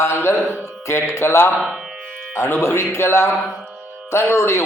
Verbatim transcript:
நாங்கள் கேட்கலாம், அனுபவிக்கலாம். தங்களுடைய